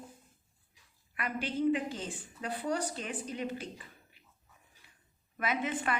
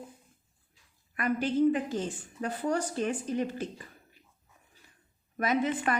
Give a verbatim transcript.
I am taking the case. The first case, elliptic. When this